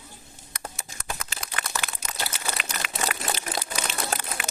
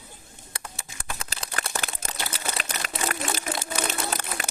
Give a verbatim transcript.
(no speech)